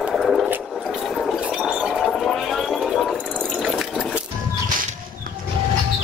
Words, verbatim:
(no speech)